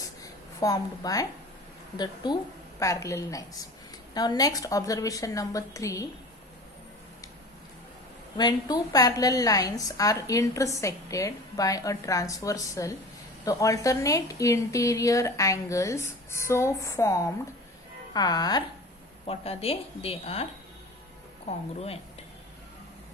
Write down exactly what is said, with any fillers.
formed by the two parallel lines. Now next, observation number three. When two parallel lines are intersected by a transversal, the alternate interior angles so formed are, what are they? They are congruent.